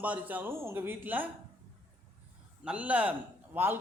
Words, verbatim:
சம்பாதிச்சாலும் உங்கள் வீட்டில் நல்ல வாழ்க்கை